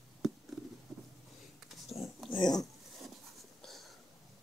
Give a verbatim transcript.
Man.